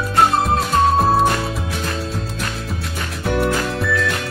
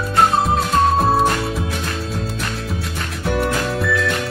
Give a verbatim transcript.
(no speech)